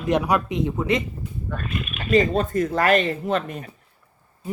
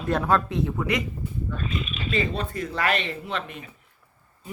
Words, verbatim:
เดือนฮอดปีพุ่นดิเลขว่าถือไล่งวดนี้